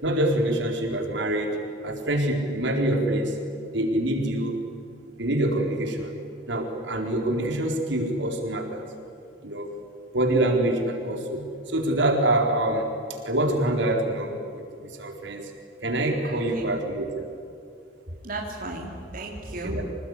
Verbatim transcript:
Not just relationship as marriage, as friendship. Imagine your friends, they, they need you, they need your communication. Now, and your communication skills also matters, you know, body language and also. So to that, uh, um, I want to hang out, you know, with, with some friends. Can I call you back Okay, later? that's fine. Thank you.